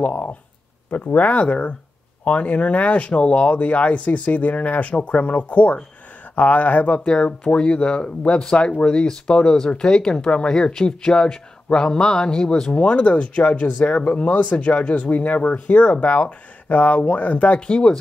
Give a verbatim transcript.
law, but rather on international law, the I C C, the International Criminal Court. Uh, I have up there for you the website where these photos are taken from right here. Chief Judge Rahman, he was one of those judges there, but most of the judges we never hear about. Uh, in fact, he was